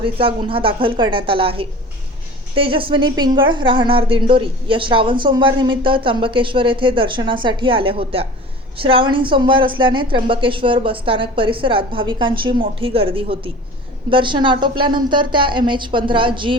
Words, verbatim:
चा गुन्हा दाखल करण्यात आला आहे। तेजस्विनी पिंगळ राहणार दिंडोरी या श्रावण सोमवार निमित्त त्र्यंबकेश्वर येथे दर्शनासाठी आल्या होत्या। श्रावणी सोमवार असल्याने त्र्यंबकेश्वर बसस्थानक परिसरात भाविकांची मोठी गर्दी होती। दर्शन आटोपल्यानंतर त्या एम एच पंधरा जी